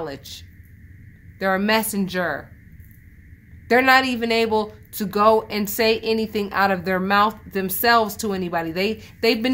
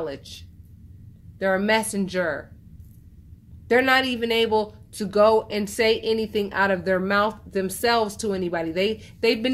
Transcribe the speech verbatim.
knowledge. They're a messenger. They're not even able to go and say anything out of their mouth themselves to anybody. They, they've been